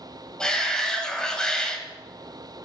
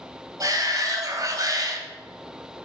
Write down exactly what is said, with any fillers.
Beverly